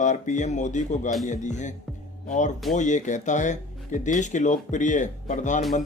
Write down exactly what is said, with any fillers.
बार PM Modi को गालियां दी हैं और वो ये कहता है कि देश के लोकप्रिय प्रधानमंत्री